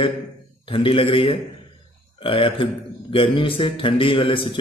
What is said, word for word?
ठंडी लग रही है या फिर गर्मी से ठंडी वाले सिचुएशन